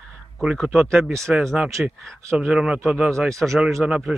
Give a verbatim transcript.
koliko to tebi sve znači, s obzirom na to da zaista želiš da napraviš